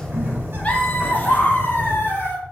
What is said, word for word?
(no speech)